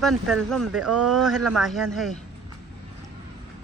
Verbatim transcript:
วันเป็นลมไปโอ้เฮ็ดละมาเฮียนให้